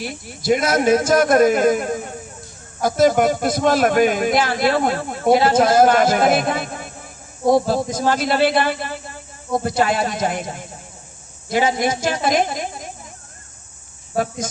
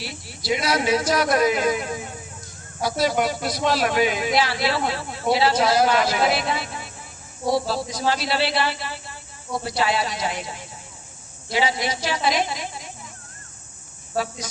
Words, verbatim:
ਜਿਹੜਾ ਨੇਚਾ ਕਰੇ ਅਤੇ ਬਪਤਿਸਮਾ ਲਵੇ, ਧਿਆਨ ਦਿਓ ਹੁਣ, ਜਿਹੜਾ ਵਿਸ਼ਵਾਸ ਕਰੇਗਾ ਉਹ ਬਪਤਿਸਮਾ ਵੀ ਲਵੇਗਾ, ਉਹ ਬਚਾਇਆ ਵੀ ਜਾਏਗਾ। ਜਿਹੜਾ ਨਿਸ਼ਚਾ करे बपतिस्मा